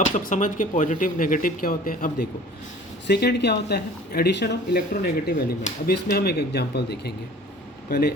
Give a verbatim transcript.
अब सब समझ के पॉजिटिव नेगेटिव क्या होते हैं। अब देखो सेकंड क्या होता है, एडिशन ऑफ इलेक्ट्रोनेगेटिव एलिमेंट। अब इसमें हम एक एग्जांपल देखेंगे। पहले